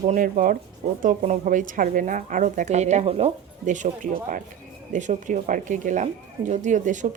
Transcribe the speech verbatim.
বোনের বর ও তো কোনোভাবেই ছাড়বে না, আরও দেখা। এটা হলো দেশপ্রিয় পার্ক। দেশপ্রিয় পার্কে গেলাম, যদিও দেশপ্রিয়